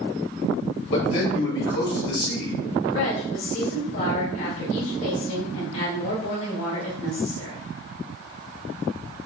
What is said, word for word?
But then you would be close to the sea. Dredge with seasoned flour after each basting and add more boiling water if necessary.